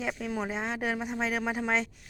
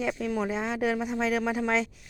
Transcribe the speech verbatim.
แคบไปหมดเลยอ่ะเดินมาทำไมเดินมาทำไม